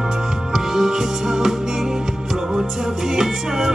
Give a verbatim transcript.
มีแค่เท่านี้โปรดเธอเพียงเธอ